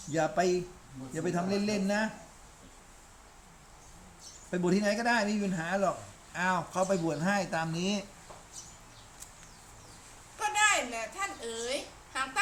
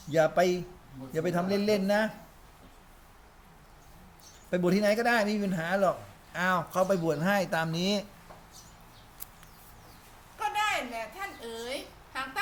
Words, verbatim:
อย่าไปอย่าไปทำเล่นๆนะไปบวชที่ไหนก็ได้ไม่มีปัญหาหรอกอ้าวเขาไปบวชให้ตามนี้ก็ได้แหละท่านเอ๋ย